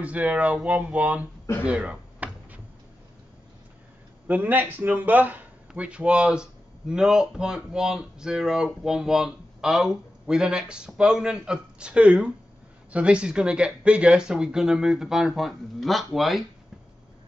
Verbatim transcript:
zero one one zero. The next number, which was zero point one zero one one zero with an exponent of two, so this is going to get bigger, so we're going to move the boundary point that way.